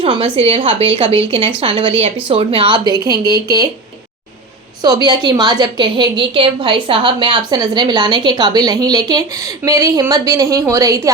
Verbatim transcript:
drama serial Habeel कबील के next आने वाली एपिसोड में आप देखेंगे कि सोबिया की माँ जब कहेगी कि भाई साहब मैं आपसे नज़रें मिलाने के काबिल नहीं, लेकिन मेरी हिम्मत भी नहीं हो रही थी